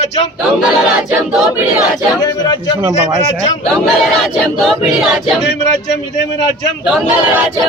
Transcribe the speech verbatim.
దొంగల రాజ్యం దోపిడీ రాజ్యం ఇదేమి రాజ్యం ఇదేమి రాజ్యం దొంగల రాజ్యం దోపిడీ రాజ్యం ఇదేమి రాజ్యం ఇదేమి రాజ్యం దొంగల రాజ్యం